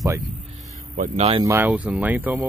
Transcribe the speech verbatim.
like what, nine miles in length almost.